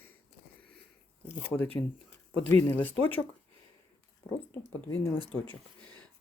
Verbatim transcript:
Виходить він подвійний листочок. Просто подвійний листочок.